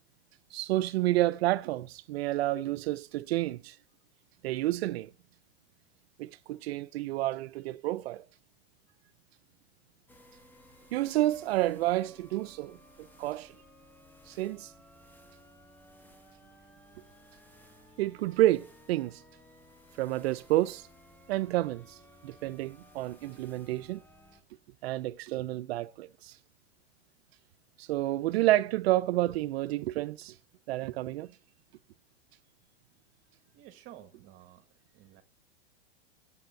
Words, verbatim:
Social media platforms may allow users to change their username, which could change the U R L to their profile. Users are advised to do so with caution, since it could break things from others' posts and comments depending on implementation and external backlinks. So, would you like to talk about the emerging trends that are coming up? Yeah, sure. Uh, in like